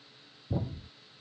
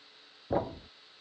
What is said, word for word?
(no speech)